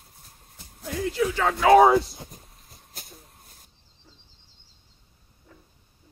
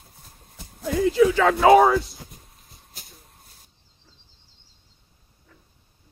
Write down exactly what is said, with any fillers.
I hate you, Chuck Norris!